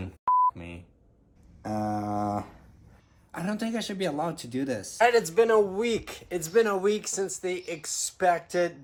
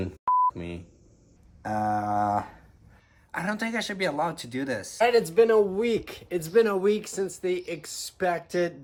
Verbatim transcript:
me. Uh, I don't think I should be allowed to do this. All right, it's been a week. It's been a week since they expected